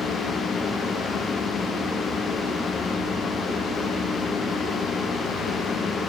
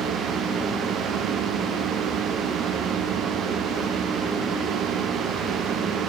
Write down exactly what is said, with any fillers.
(no speech)